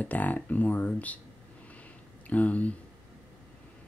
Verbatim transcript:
that in words. Um,